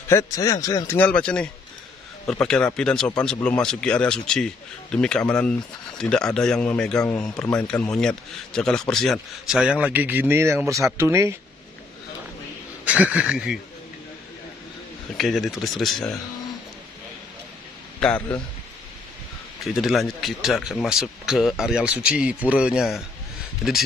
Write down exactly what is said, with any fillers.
Het, sayang, sayang, tinggal baca nih. Berpakaian rapi dan sopan sebelum masuki area suci. Demi keamanan tidak ada yang memegang, mempermainkan monyet. Jagalah kebersihan. Sayang lagi gini yang nomor satu nih. Oke, jadi turis-turis ya. Kar. Oke, jadi lanjut kita akan masuk ke areal suci puranya. Jadi di